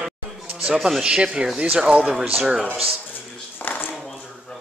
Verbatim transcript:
So up on the ship here, these are all the reserves.